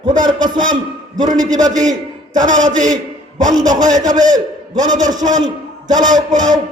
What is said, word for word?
খোদার কসম দুর্নীতিবাজি চাঁদাবাজি বন্ধ হয়ে যাবে, গণধর্ষণ জ্বালাও পোড়াও